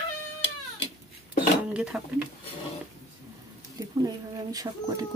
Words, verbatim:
সঙ্গে থাকুন। দেখুন এইভাবে আমি সব কটি